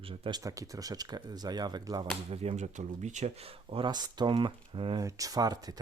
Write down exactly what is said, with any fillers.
Także też taki troszeczkę zajawek dla Was, bo wiem, że to lubicie. Oraz tom czwarty.